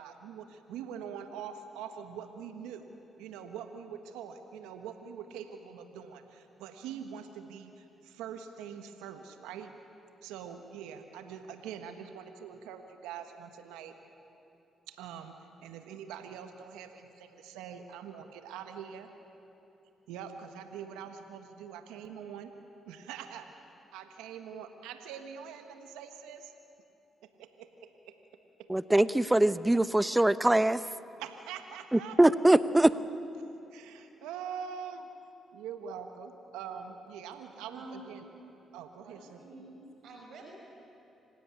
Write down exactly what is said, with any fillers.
We were, we went on off, off of what we knew, you know, what we were taught, you know, what we were capable of doing. But he wants to be first things first, right? So yeah, I just, again, I just wanted to encourage you guys on tonight. Um, and if anybody else don't have anything to say, I'm gonna get out of here. Yep, because I did what I was supposed to do. I came on. I came on. I tell you, you don't have nothing to say, sis. Well, thank you for this beautiful short class. Ah, you're welcome. Um, yeah, I was, I was again. Oh, go ahead, sis. I'm ready.